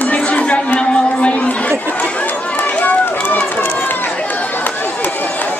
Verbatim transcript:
Pictures right now while we're waiting.